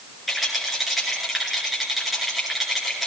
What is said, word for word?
(no speech)